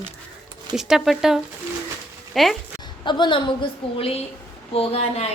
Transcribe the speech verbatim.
ഇഷ്ടപ്പെട്ടോ? ഏ അപ്പോൾ നമുക്ക് സ്കൂളിൽ പോകാനായി